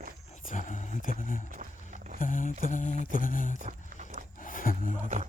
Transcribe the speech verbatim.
Da, da, da, da, da.